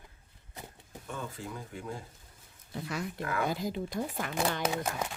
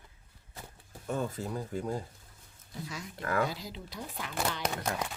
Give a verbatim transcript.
โอ้ฝีมือฝีมือนะคะเดี๋ยวแอดให้ดูทั้งสามลายเลยค่ะ